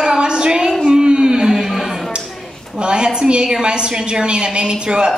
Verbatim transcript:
How much drink? Mm. Well, I had some Jägermeister in Germany and it made me throw up.